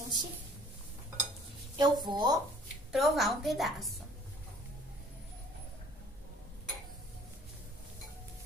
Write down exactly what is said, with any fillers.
Eu vou provar um pedaço.